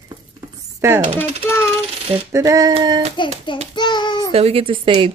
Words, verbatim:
So, da, da, da. Da, da, da. So we get to say